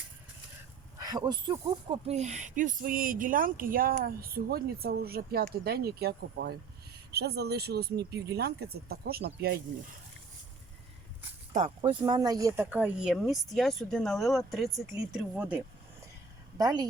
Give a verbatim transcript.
Ось цю кубку, пів своєї ділянки, я сьогодні, це вже п'ятий день, як я копаю. Ще залишилось мені пів ділянки, це також на п'ять днів. Так, ось в мене є така ємність, я сюди налила тридцять літрів води. Далі